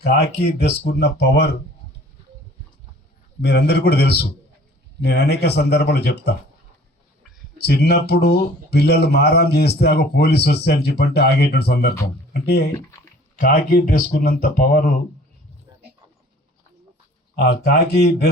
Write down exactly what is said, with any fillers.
కాకి దశకున్న పవర్ మీరందరికీ కూడా తెలుసు. నేను అనేక సందర్భాలు చెప్తా, చిన్నప్పుడు పిల్లలు మారాం చేస్తే ఆగో పోలీసు వస్తే అని చెప్పంటే ఆగేటువంటి సందర్భం. అంటే కాకి డ్రెస్కున్నంత పవరు ఆ కాకి డ్రెస్